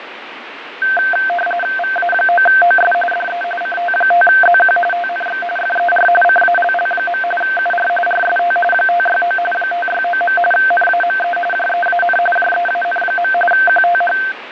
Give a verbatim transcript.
(no speech)